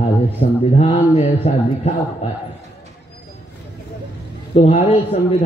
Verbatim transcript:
संविधान में ऐसा लिखा हुआ है, तुम्हारे संविधान